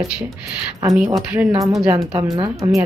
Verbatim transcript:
আছে। আমি অথরের নামও জানতাম না। আমি